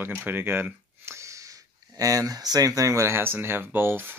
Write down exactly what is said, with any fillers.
looking pretty good. And same thing, but it has to have both